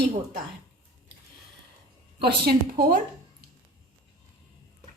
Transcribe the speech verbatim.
होता है। Question four,